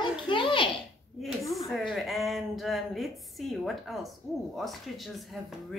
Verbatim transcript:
Okay. Yes, so and um, let's see what else. Ooh, ostriches have